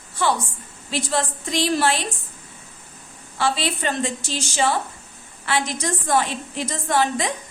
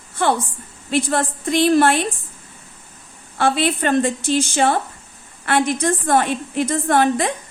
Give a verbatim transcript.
house, which was three miles away from the tea shop, and it is uh, it, it is on the